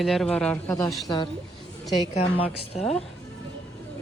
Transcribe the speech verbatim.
Neler var arkadaşlar? T K Maxx'ta